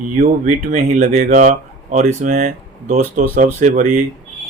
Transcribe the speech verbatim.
You bit में ही लगेगा। और इसमें दोस्तों सबसे बड़ी